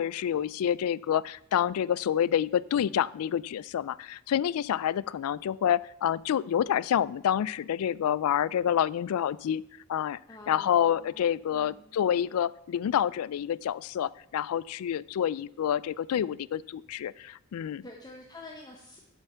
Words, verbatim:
是有一些这个当这个所谓的一个队长的一个角色嘛，所以那些小孩子可能就会呃，就有点像我们当时的这个玩儿这个老鹰捉小鸡啊、呃，然后这个作为一个领导者的一个角色，然后去做一个这个队伍的一个组织，嗯。对，就是他的那个思